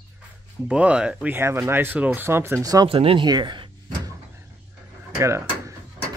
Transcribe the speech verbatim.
but we have a nice little something something in here. I gotta